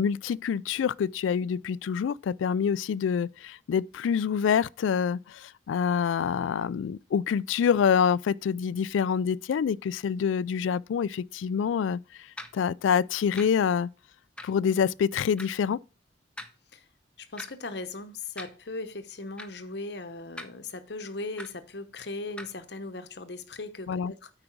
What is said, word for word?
multiculture que tu as eue depuis toujours t'a permis aussi de d'être plus ouverte, heu, à, mmh, aux cultures, heu, en fait, di différentes des tiennes et que celle de du Japon effectivement, heu, t'a t'a attirée, heu, pour des aspects très différents? Je pense que tu as raison. Ça peut effectivement jouer, heu, ça peut jouer et ça peut créer une certaine ouverture d'esprit que Voilà. peut-être